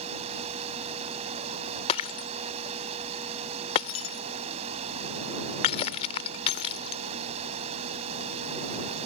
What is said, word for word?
(no speech)